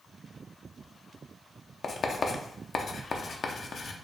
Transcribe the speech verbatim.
(no speech)